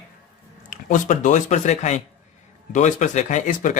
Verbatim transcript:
उस पर दो स्पर्श रेखाएं दो स्पर्श रेखाएं इस प्रकार